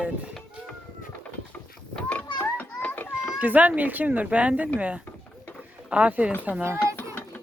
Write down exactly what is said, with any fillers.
Evet. Güzel mi İlkimnur? Beğendin mi? Aferin sana.